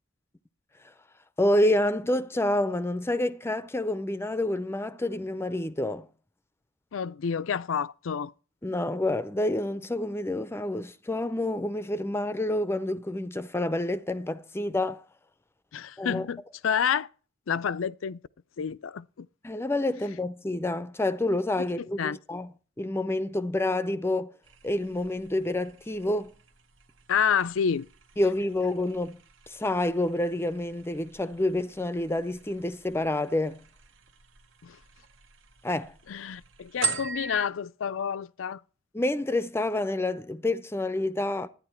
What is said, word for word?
Oi Anto, ciao, ma non sai che cacchio ha combinato quel matto di mio marito? Oddio, che ha fatto? No, guarda, io non so come devo fare con quest'uomo, come fermarlo quando incomincia a fare la palletta impazzita. Eh, Cioè, la palletta è impazzita. eh, la palletta impazzita, cioè tu lo sai In che che lui senso? ha il momento bradipo e il momento iperattivo. Ah, sì. Io vivo con uno psico praticamente che ha due personalità distinte e separate. Eh. E che ha combinato stavolta? Mentre stava nella personalità